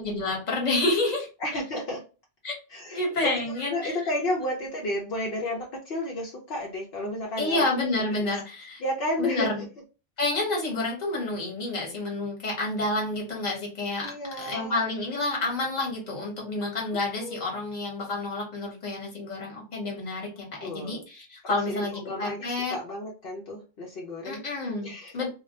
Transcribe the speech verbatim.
Jadi lapar deh. Jadi pengen. Itu itu kayaknya buat itu deh, mulai dari anak kecil juga suka deh kalau misalkan Iya, nggak bener bener. pedes, ya kan? Bener. Kayaknya nasi goreng tuh menu ini nggak sih, menu kayak andalan gitu nggak sih? Kayak, eee, yang Iya. paling inilah, aman lah gitu untuk dimakan, nggak ada sih Betul. orang yang bakal nolak menurutku ya nasi goreng. Oke deh, menarik ya, Kak, ya. Betul. Jadi kalau Rasanya misalnya lagi juga mamanya suka kepepet banget kan tuh, nasi goreng. Mhm, bet